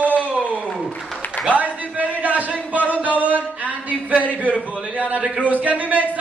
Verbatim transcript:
Guys, the very dashing Varun Dhawan and the very beautiful Ileana D'Cruz. Can we make some